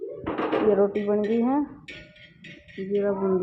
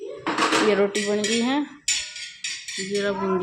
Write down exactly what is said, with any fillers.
ये रोटी बन गई है, जीरा भून